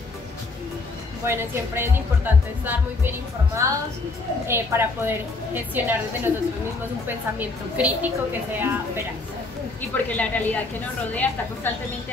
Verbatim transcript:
Bueno, siempre es importante estar muy bien informados eh, para poder gestionar desde nosotros mismos un pensamiento crítico que sea veraz y porque la realidad que nos rodea está constantemente